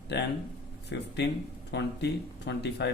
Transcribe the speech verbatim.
ten, fifteen, twenty, twenty-five